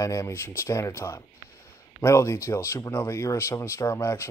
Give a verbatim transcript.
nine a m Eastern Standard Time. Metal details, Supernova Era seven star Max